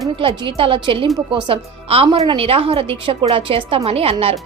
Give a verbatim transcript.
కార్మికుల జీతాల చెల్లింపు కోసం ఆమరణ నిరాహార దీక్ష కూడా చేస్తామని అన్నారు.